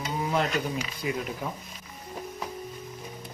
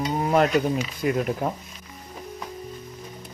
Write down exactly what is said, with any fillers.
നന്നായിട്ടത് mix ചെയ്തെടുക്കാം.